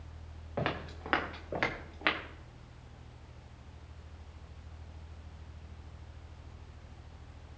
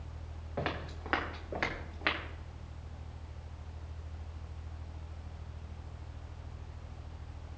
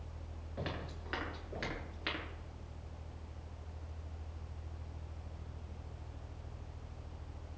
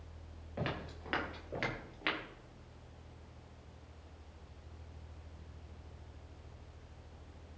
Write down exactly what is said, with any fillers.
(no speech)